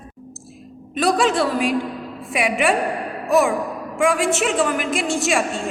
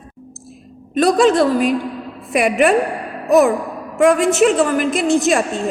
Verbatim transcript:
Local government federal और provincial government के नीचे आती है।